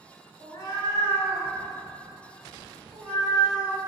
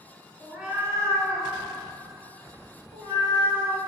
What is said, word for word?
(no speech)